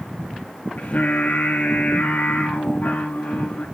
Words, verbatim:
Hmm.